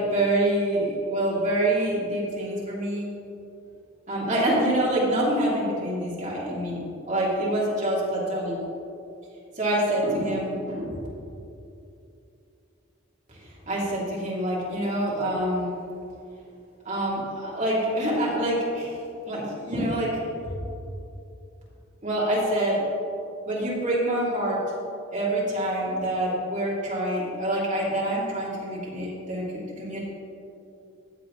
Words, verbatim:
very, well, very deep things for me. Um, like, and you know, like nothing happened between this guy and me. Like it was just platonic. So I said to him, I said to him, like, you know, um, um, like, like, like, you know, like, well, I said, but you break my heart every time that we're trying, like, I, that I'm trying to communicate, to communicate